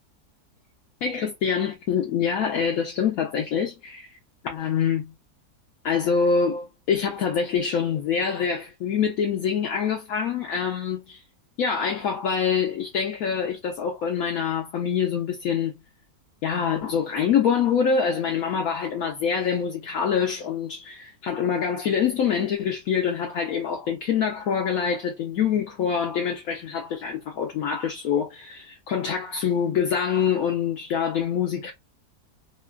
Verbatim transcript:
Hey Christian, ja, äh, das stimmt tatsächlich. Ähm, also ich habe tatsächlich schon sehr, sehr früh mit dem Singen angefangen. Ähm, ja, einfach weil ich denke, ich das auch in meiner Familie so ein bisschen, ja, so reingeboren wurde. Also meine Mama war halt immer sehr, sehr musikalisch und hat immer ganz viele Instrumente gespielt und hat halt eben auch den Kinderchor geleitet, den Jugendchor und dementsprechend hatte ich einfach automatisch so Kontakt zu Gesang und ja, dem Musik